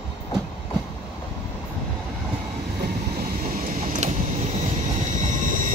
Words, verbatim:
(no speech)